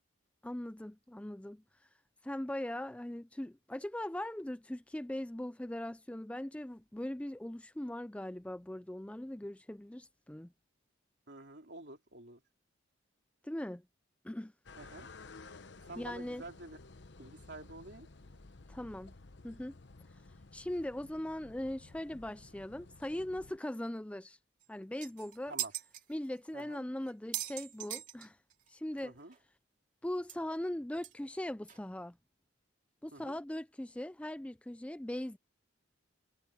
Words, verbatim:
Anladım, anladım. Sen bayağı hani Tür acaba var mıdır Türkiye Beyzbol Federasyonu? Bence böyle bir oluşum var galiba bu arada. Onlarla da görüşebilirsin. Hı hı, olur olur. Değil mi? Hı hı. Sen bana Yani güzelce bir bilgi sahibi olayım. tamam. Hı hı. Şimdi o zaman e, şöyle başlayalım. Sayı nasıl kazanılır? Hani beyzbolda Tamam. milletin Hı en hı. anlamadığı şey bu. Hı Şimdi hı. bu sahanın dört köşe ya bu saha. Bu Hı hı. saha dört köşe. Her bir köşeye base.